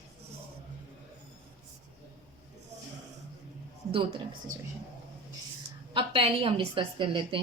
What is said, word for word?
दो तरह की सिचुएशन। अब पहली हम डिस्कस कर लेते हैं।